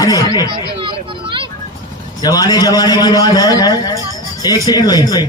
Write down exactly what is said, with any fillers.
जमाने जमाने की बात है। एक सेकंड भाई,